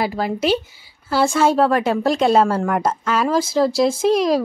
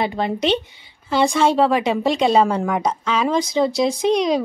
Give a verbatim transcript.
అటువంటి సాయిబాబా టెంపుల్కి వెళ్ళామన్నమాట. యానివర్సరీ వచ్చేసి